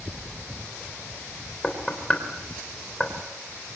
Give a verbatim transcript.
(no speech)